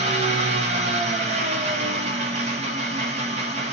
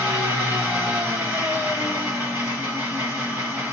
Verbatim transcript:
(no speech)